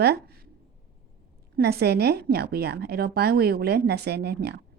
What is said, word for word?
နှစ်ဆယ်နဲ့မြောက်ပေးရမယ်အဲ့တော့ပိုင်းဝေကိုလည်းနှစ်ဆယ်နဲ့မြောက်